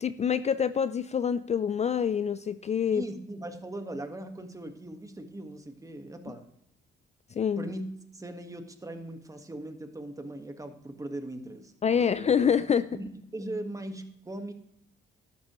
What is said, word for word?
Tipo, meio que até podes ir falando pelo meio e não sei o quê. E, e vais falando, olha, agora aconteceu aquilo, viste aquilo, não sei o quê. Epá, Sim. permite cena e eu distraio-me muito facilmente, então também acabo por perder o interesse. Ah, é? Seja mais cómico,